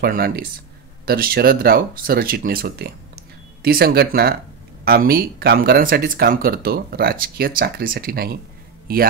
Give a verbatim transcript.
फर्नांडिस, तर शरदराव सरचिटणीस होते. ती संघटना आम्ही कामगारांसाठीच काम करतो, राजकीय चाकरीसाठी नाही, या